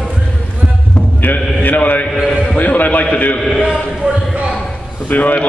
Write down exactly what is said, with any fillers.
Yeah, you know what I, you know what I'd like to do? You know what I'd like